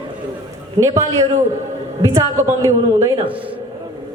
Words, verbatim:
नेपालीहरू विचारको बन्दी हुनु हुँदैन।